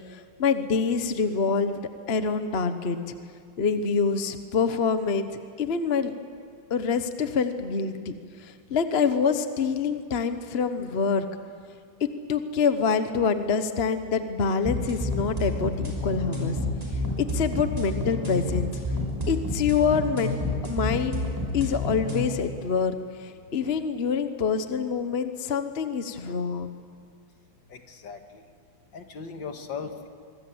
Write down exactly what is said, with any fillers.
My days revolved around targets, reviews, performance, even my rest felt guilty, like I was stealing time from work. It took a while to understand that balance is not about equal hours. It's about mental presence. It's your men- mind is always at work. Even during personal moments, something is wrong. Exactly. And choosing yourself